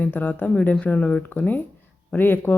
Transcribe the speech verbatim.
తర్వాత మీడియం ఫ్లేమ్లో పెట్టుకొని మరి ఎక్కువ